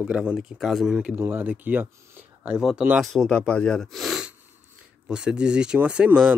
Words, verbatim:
Tô gravando aqui em casa mesmo, aqui do lado aqui, ó. Aí voltando ao assunto, rapaziada. Você desiste em uma semana.